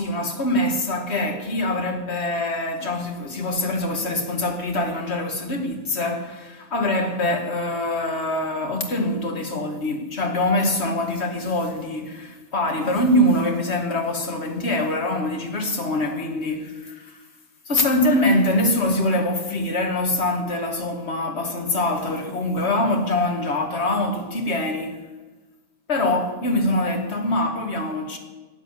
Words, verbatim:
una scommessa che chi avrebbe, diciamo, si, si fosse preso questa responsabilità di mangiare queste due pizze avrebbe eh, ottenuto dei soldi. Cioè abbiamo messo una quantità di soldi pari per ognuno, che mi sembra fossero venti euro, eravamo dieci persone, quindi sostanzialmente nessuno si voleva offrire nonostante la somma abbastanza alta, perché comunque avevamo già mangiato, eravamo tutti pieni, però io mi sono detta ma proviamoci.